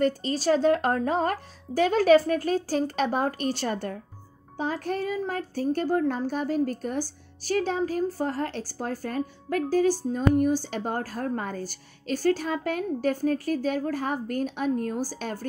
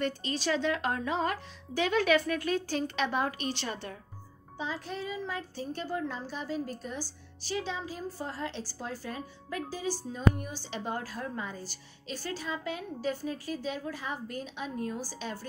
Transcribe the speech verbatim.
with each other or not, they will definitely think about each other. Park Hae-ryun might think about Nam Ga-bin because she dumped him for her ex-boyfriend, but there is no news about her marriage. If it happened, definitely there would have been a news every